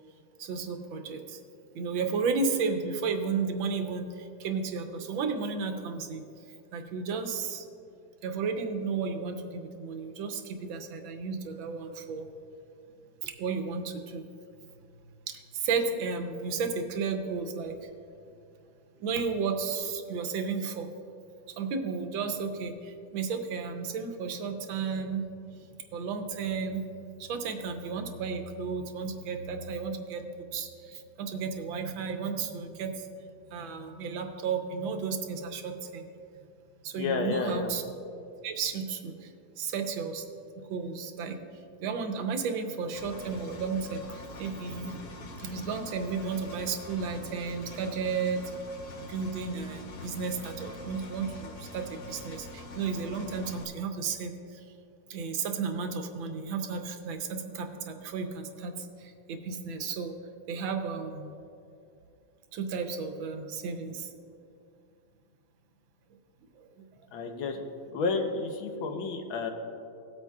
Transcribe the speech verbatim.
so so project. You know, you have already saved before even the money even came into your account. So when the money now comes in, like you just you have already know what you want to do with the money. You just keep it aside and use the other one for what you want to do. Set um you set a clear goals like knowing what you are saving for. Some people will just okay, may say, okay, I'm saving for short time or long term. Short term can be you want to buy a clothes, you want to get data, you want to get books, you want to get a Wi-Fi, you want to get uh, a laptop, you know those things are short term. So you Yeah, know yeah, how yeah. to helps you to set your goals. Like, do I want? Am I saving for short term or long term? Maybe if it's long term, maybe you want to buy school items, gadgets, building a business startup. Maybe you want to start a business. You know, it's a long term something. You have to save a certain amount of money. You have to have like certain capital before you can start a business. So they have um, two types of um, savings. I guess. Well, you see, for me, uh,